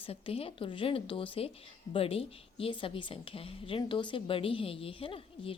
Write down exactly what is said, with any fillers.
सकते हैं। तो ऋण दो से बड़ी ये सभी संख्या है, ऋण दो से बड़ी है ये, है ना, ये